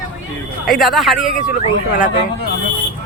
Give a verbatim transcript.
এই দাদা হারিয়ে গেছিল পৌষ মেলাতে।